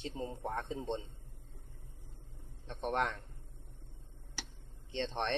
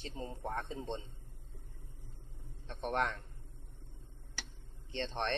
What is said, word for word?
ชิดมุมขวาขึ้นบนแล้วก็ว่างเกียร์ถอย